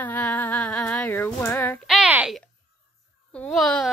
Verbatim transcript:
Firework. Hey! What?